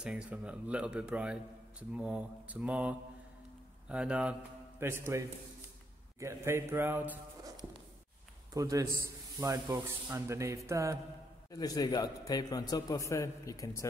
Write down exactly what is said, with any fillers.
things from a little bit bright to more to more, and uh, basically get a paper out, put this light box underneath there. Literally got paper on top of it. You can turn